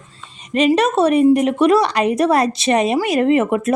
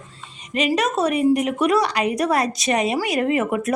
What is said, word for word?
రెండో కొరింథీయులకు ఐదవ అధ్యాయం ఇరవై ఒకటిలో